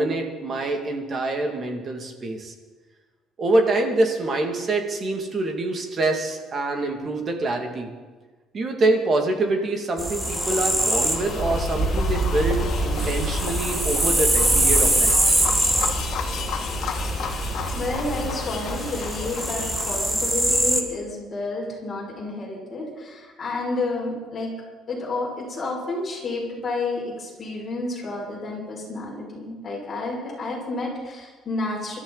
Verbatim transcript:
dominate my entire mental space. Over time, this mindset seems to reduce stress and improve the clarity. Do you think positivity is something people are born with or something they build intentionally over the te- period of time? Well, I strongly believe that positivity is built, not inherited, and um, like it, o- it's often shaped by experience rather than personality. Like I've I've met natural